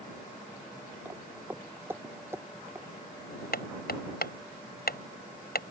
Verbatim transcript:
(no speech)